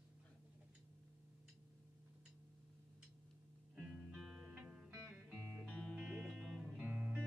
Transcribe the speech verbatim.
(no speech)